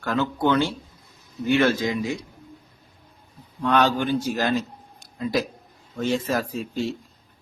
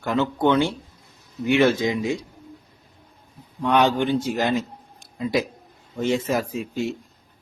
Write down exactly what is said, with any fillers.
కనుక్కొని వీడియోలు చేయండి. మా గురించి కానీ అంటే వైఎస్ఆర్సీపీ